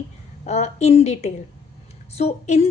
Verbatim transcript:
uh, in detail. So in